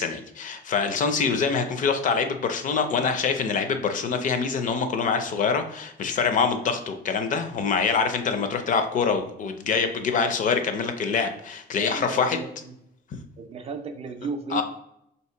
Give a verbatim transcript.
السنه دي. فالسان سيرو زي ما هيكون في ضغط على لعيبه برشلونه، وانا شايف ان لعيبه برشلونه فيها ميزه ان هم كلهم عيال صغيره، مش فارق معاهم الضغط والكلام ده، هم عيال عارف انت لما تروح تلعب كوره وتجيب تجيب عيل صغير يكمل لك اللعب تلاقيه احرف واحد. ابن خالتك اللي بتجيبه فيه اه